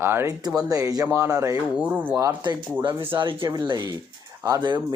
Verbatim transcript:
அழைத்து வந்த எஜமானரை ஒரு வார்த்தை கூட விசாரிக்கவில்லை. அது